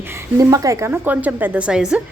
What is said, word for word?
నిమ్మకాయ కన్నా కొంచెం పెద్ద సైజు